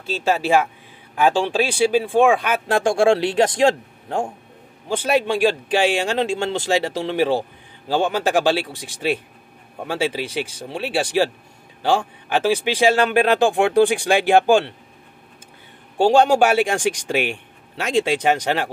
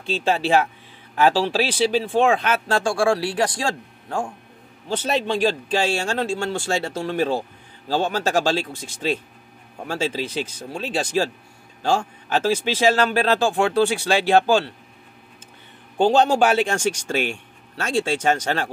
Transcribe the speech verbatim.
kita diha. Atong three seven four hat na to karon ligas yun, no? Muslide man yun kay nganon di man muslide atong numero nga wa man ta kabalik og six three. Wa man tay three six. So muligas yun, no? Atong special number na to four two six slide gihapon. Kung wa mo balik ang six three, nagi tay chance na